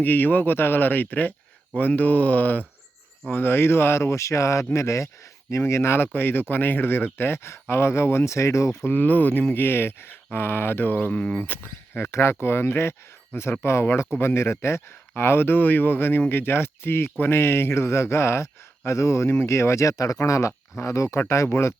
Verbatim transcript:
ನಿಮಗೆ ಇವಾಗ ಗೊತ್ತಾಗಲ್ಲ ರೈತರೆ, ಒಂದು ಒಂದು ಐದು ಆರು ವರ್ಷ ಆದಮೇಲೆ ನಿಮಗೆ ನಾಲ್ಕು ಐದು ಕೊನೆ ಹಿಡಿದಿರುತ್ತೆ. ಆವಾಗ ಒಂದು ಸೈಡು ಫುಲ್ಲು ನಿಮಗೆ ಅದು ಕ್ರಾಕು ಅಂದರೆ ಒಂದು ಸ್ವಲ್ಪ ಒಡಕು ಬಂದಿರುತ್ತೆ. ಅದು ಇವಾಗ ನಿಮಗೆ ಜಾಸ್ತಿ ಕೊನೆ ಹಿಡಿದಾಗ ಅದು ನಿಮಗೆ ವಜೆ ತಡ್ಕೊಳಲ್ಲ, ಅದು ಕಟ್ಟಾಗಿ ಬೀಳುತ್ತೆ.